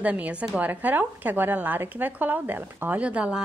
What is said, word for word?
da mesa agora, Carol, que agora a Lara que vai colar o dela. Olha o da Lara.